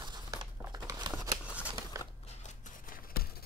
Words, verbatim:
(no speech)